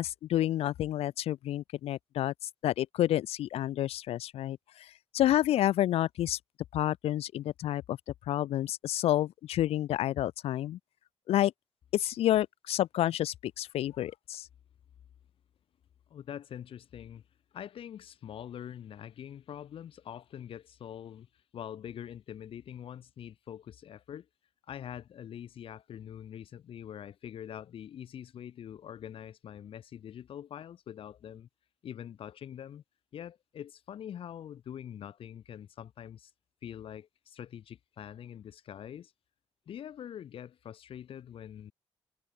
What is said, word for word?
doing nothing lets your brain connect dots that it couldn't see under stress, right? So, have you ever noticed the patterns in the type of the problems solved during the idle time? Like it's your subconscious picks favorites. Oh, that's interesting. I think smaller, nagging problems often get solved while bigger, intimidating ones need focused effort. I had a lazy afternoon recently where I figured out the easiest way to organize my messy digital files without them even touching them. Yet, it's funny how doing nothing can sometimes feel like strategic planning in disguise. Do you ever get frustrated when